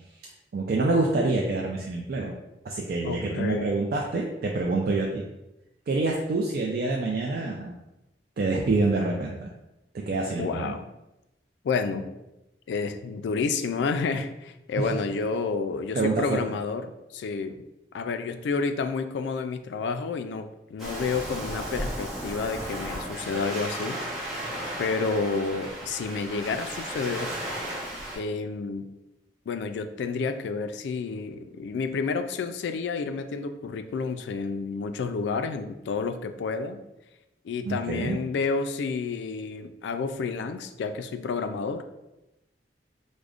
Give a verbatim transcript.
Como que no me gustaría quedarme sin empleo. Así que ya que tú me preguntaste, te pregunto yo a ti. ¿Qué harías tú si el día de mañana te despiden de repente? Te quedas sin empleo. Wow. Bueno, es durísimo, ¿eh? Eh, bueno, yo, yo soy Pregunta fuerte. programador, sí. A ver, yo estoy ahorita muy cómodo en mi trabajo y no, no veo como una perspectiva de que me suceda algo así, pero si me llegara a suceder, em, bueno, yo tendría que ver si... Mi primera opción sería ir metiendo currículums en muchos lugares, en todos los que pueda. Y Ok. también veo si hago freelance, ya que soy programador.